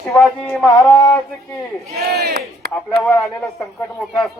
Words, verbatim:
शिवाजी महाराज की. आपल्यावर आलेलं संकट मोठं असलं